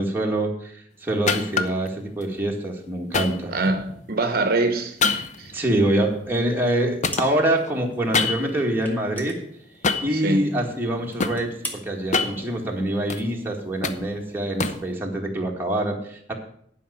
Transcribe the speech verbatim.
Suelo, suelo asistir a ese tipo de fiestas, me encanta. Ah, baja raves. Sí, voy a, eh, eh, ahora como, bueno, anteriormente vivía en Madrid y Sí. así iba a muchos raves, porque allí hace muchísimos también iba a Ibiza, estuve en Amnesia, en Space antes de que lo acabaran.